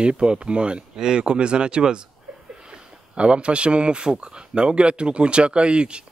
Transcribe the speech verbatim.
hip hop man. Eh komeza na kibazo. Abamfashe mu mufuka. Nabubwira turi kunshaka yiki.